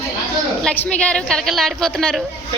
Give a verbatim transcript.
లక్ష్మి గారు కలకలాడిపోతున్నారు.